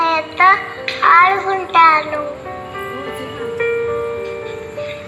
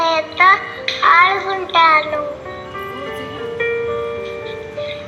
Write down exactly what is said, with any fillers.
ఆడుకుంటాను.